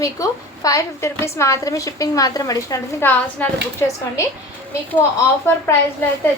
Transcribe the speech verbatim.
మీకు five fifty rupees మాత్రమే, shipping మాత్రం అడిషనల్ ఉంది. కావాల్సిన వాళ్ళు బుక్ చేసుకోండి. మీకు ఆఫర్ ప్రైస్లో అయితే